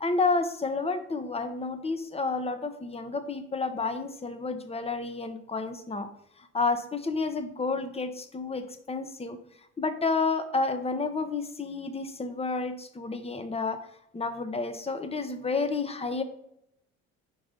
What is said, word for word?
And uh, silver too. I've noticed a lot of younger people are buying silver jewelry and coins now, uh, especially as the gold gets too expensive. But uh, uh, whenever we see the silver, it's today and uh, nowadays, so it is very high